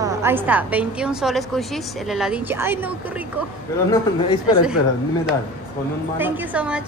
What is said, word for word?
Ahí está, veintiún soles Cushis, el heladinche. Ay no, qué rico. Pero no, no espera, espera, me da con un mala. Thank you so much.